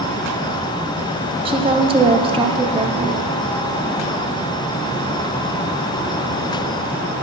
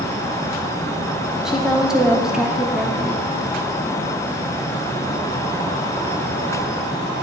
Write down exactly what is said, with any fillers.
She fell into the obstructed walkway.